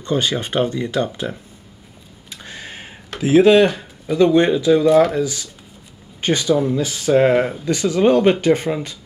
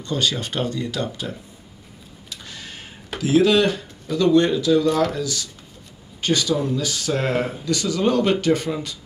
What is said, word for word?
because you have to have the adapter. The other other way to do that is just on this. Uh, this is a little bit different.